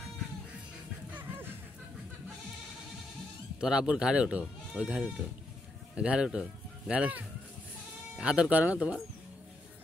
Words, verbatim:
তোর আব্বুর ঘাড়ে ওঠো, ওই ঘাড়ে ওঠো, ঘাড়ে ওঠো, ঘাড়ে ওঠো। আদর করে না তোমার?